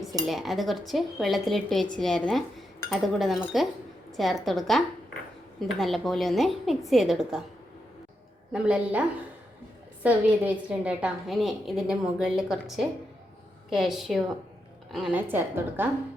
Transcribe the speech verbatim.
ഇല്ലേ അത് കുറച്ച് വെള്ളത്തിലിട്ട് വെച്ചിരുന്നേ അതുകൂടെ നമുക്ക് ചേർത്ത് കൊടുക്കാം. എന്നിട്ട് നല്ലപോലെ ഒന്ന് മിക്സ് ചെയ്ത് കൊടുക്കാം. നമ്മളെല്ലാം സെർവ് ചെയ്ത് വെച്ചിട്ടുണ്ട് കേട്ടോ. ഇനി ഇതിൻ്റെ മുകളിൽ കുറച്ച് കാഷ്യൂ അങ്ങനെ ചേർത്ത് കൊടുക്കാം.